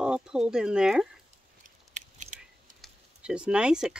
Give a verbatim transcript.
all pulled in there, which is nice. It